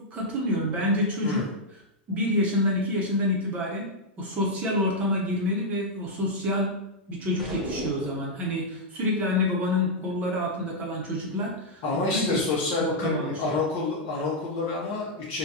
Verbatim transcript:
katılmıyorum. Bence çocuk Hı. bir yaşından iki yaşından itibaren o sosyal ortama girmeli ve o sosyal bir çocuk yetişiyor o zaman. Hani sürekli anne babanın kolları altında kalan çocuklar. Ama işte sosyal anaokul, anaokulları ama üç